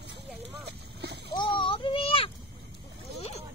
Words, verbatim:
ใหญ่มากโอ้พี่เวีย